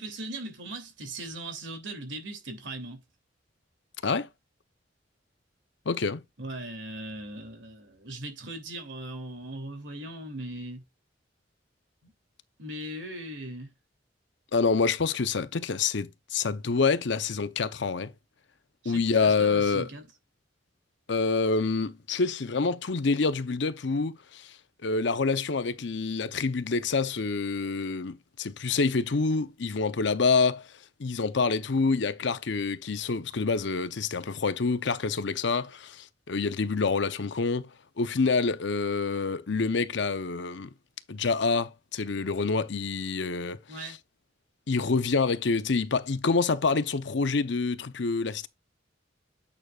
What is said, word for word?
peu de souvenirs, mais pour moi, c'était saison un, saison deux. Le début, c'était Prime. Hein. Ah ouais? Ok. Ouais. Euh... Je vais te redire euh, en, en revoyant, mais... Mais... Euh... Ah non, moi, je pense que ça, peut-être là, c'est, ça doit être la saison quatre, en vrai. Où il y a... Euh, euh, tu sais, c'est vraiment tout le délire du build-up où... Euh, la relation avec la tribu de Lexas, euh, c'est plus safe et tout. Ils vont un peu là-bas, ils en parlent et tout. Il y a Clark euh, qui sauve, parce que de base, euh, tu sais, c'était un peu froid et tout. Clark, elle sauve Lexa. Euh, Il y a le début de leur relation de con. Au final, euh, le mec là, euh, Jaha, tu sais, le, le Renoir, il, euh, Ouais. il revient avec, euh, tu sais, il, par- il commence à parler de son projet de truc, euh, la cité